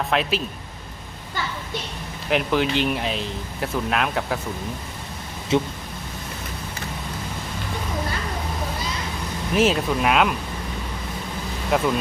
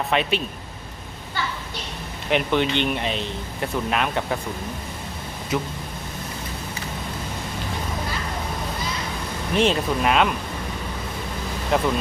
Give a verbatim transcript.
ไฟติ้งเป็นปืนยิงไอกระสุนน้ำกับกระสุนจุ๊บนี่กระสุนน้ำกระสุน